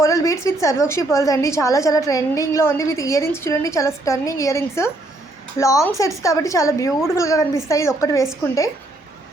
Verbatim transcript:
Coral beads with సర్వక్షి pearls అండి. చాలా చాలా ట్రెండింగ్లో ఉంది. విత్ ఇయర్ రింగ్స్ చూడండి, చాలా stunning ear rings, long sets కాబట్టి చాలా బ్యూటిఫుల్గా కనిపిస్తాయి ఇది ఒక్కటి వేసుకుంటే.